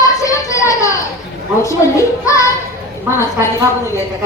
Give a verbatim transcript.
मावशी म्हणली मग आज खाली मागून गेले